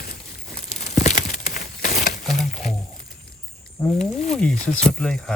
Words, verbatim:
กำลังโผล่โอ้ยสุดๆเลยครับ